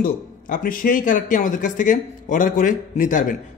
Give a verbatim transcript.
আপনি সেই কালারটি আমাদের কাছ থেকে অর্ডার করে নিতে পারবেন।